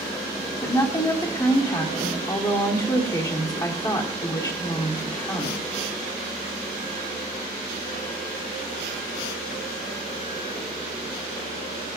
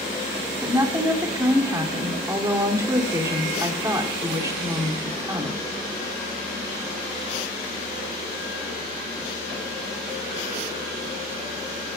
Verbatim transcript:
But nothing of the kind happened, although on two occasions I thought the wished moment had come.